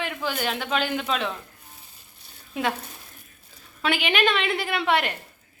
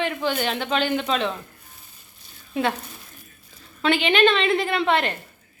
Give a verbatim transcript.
இருப்போது அந்த பழம் இந்த பழம் இந்தா உனக்கு என்னென்ன வாங்கிட்டு வந்துக்கிறேன் பாரு.